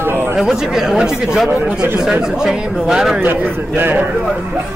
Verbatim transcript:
And once you get once you get juggled, once you get started to chain the ladder, yeah, yeah.